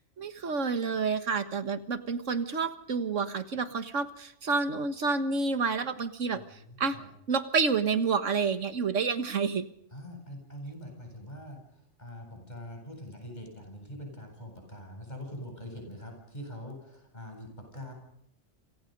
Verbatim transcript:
ไม่เคยเลยค่ะแต่แบบแบบเป็นคนชอบดูอะค่ะที่แบบเขาชอบซ่อนนู่นซ่อนนี่ไว้แล้วแบบบางทีแบบอะนกไปอยู่ในหมวกอะไรอย่างเงี้ยอยู่ได้ยังไง อาอันอันนี้หมายหมายถึงว่าอ่าผมจะพูดถึงงานอดิเรกอย่างหนึ่งที่เป็นการควงปากกาไม่ทราบว่าคุณหมวกเคยเห็นไหมครับที่เขาอ่าหยิบปากกา